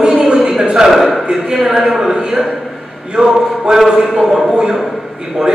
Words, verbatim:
mínimo indispensable que tiene el área protegida, yo puedo decir con orgullo y por